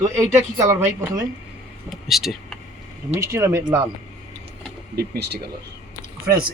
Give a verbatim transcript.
তো এইটা কি কালার ভাই? প্রথমে মিষ্টি মিষ্টি না লাল? ডিপ মিষ্টি কালার। ফ্রেন্ডস